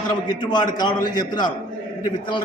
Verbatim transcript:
గిట్టుబాటు కావడం చెప్తున్నారు. ఇంటి విత్తనాలు